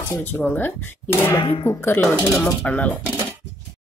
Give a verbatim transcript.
வச்சுக்கோங்க. இதே மாதிரி குக்கரில் வந்து நம்ம பண்ணலாம்.